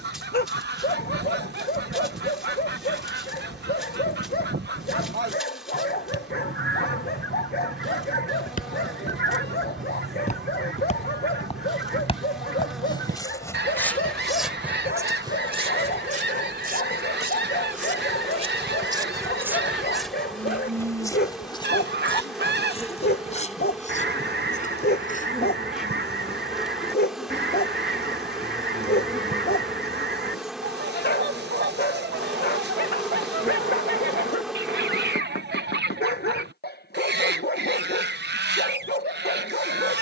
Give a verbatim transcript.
(no speech)